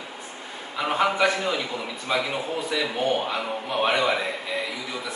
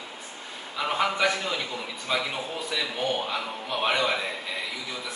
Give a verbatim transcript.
あのハンカチのようにこの三つ巻きの縫製もあの、まあ、我々、えー、有料で